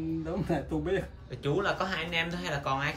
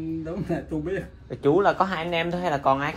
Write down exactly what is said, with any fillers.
Đúng là tôi biết. Chú là có hai anh em thôi hay là còn ai